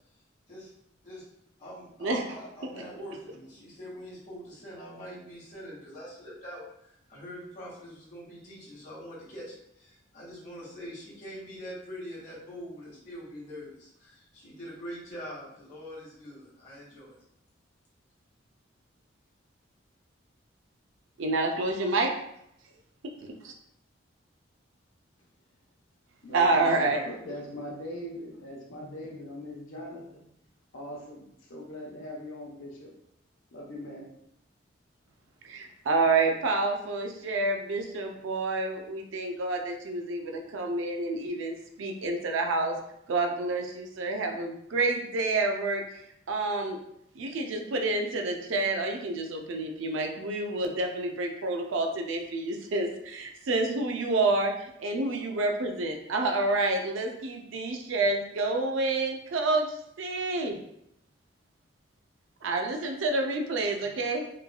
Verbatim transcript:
Just, just, I'm, I'm, I'm not working. She said we ain't supposed to sin. I might be sinning because I slipped out. I heard the prophetess was going to be teaching, so I wanted to catch it. I just want to say she can't be that pretty and that bold and still be nervous. She did a great job. The Lord is good. I enjoy it. You know, close your mic. All right. That's my David. That's my David. I'm in Jonathan. Awesome. So glad to have you on, Bishop. Love you, man. All right. Powerful share, Bishop Boy. We thank God that you was able to come in and even speak into the house. God bless you, sir. Have a great day at work. Um, you can just put it into the chat, or you can just open it if you mic. We will definitely break protocol today for you, since since who you are and who you represent. All right, let's keep these shares going. Coach Steve, I listen to the replays, okay?